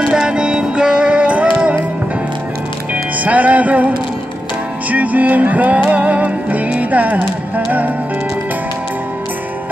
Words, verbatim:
다닌 것 살아도 죽은 겁니다.